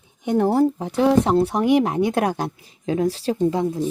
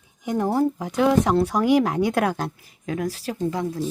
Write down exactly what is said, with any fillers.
해놓은 아주 정성이 많이 들어간 이런 수제 공방분이